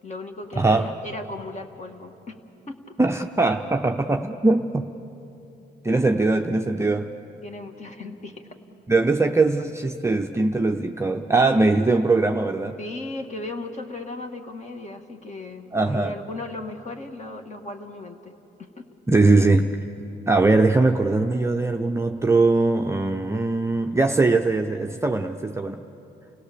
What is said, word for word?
Lo único que hacía Ajá. era acumular polvo. Tiene sentido, tiene sentido. Tiene mucho sentido. ¿De dónde sacas esos chistes? ¿Quién te los dijo? Ah, me dijiste de un programa, ¿verdad? Sí, es que veo muchos programas de comedia, así que eh, Ajá. algunos, los mejores, lo- los guardo en mi mente. Sí, sí, sí. A ver, déjame acordarme yo de algún otro. Mm, ya sé, ya sé, ya sé. Este está bueno, este está bueno.